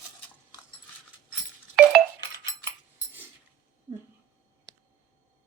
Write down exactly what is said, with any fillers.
(no speech)